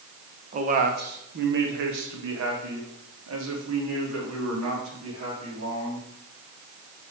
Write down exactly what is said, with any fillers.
Alas, we made haste to be happy, as if we knew that we were not to be happy long.